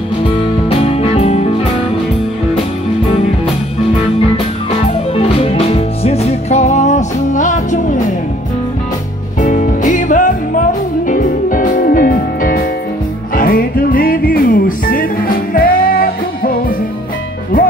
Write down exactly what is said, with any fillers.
Since it costs a lot to win, even more to lose, I hate to leave you sitting there composing.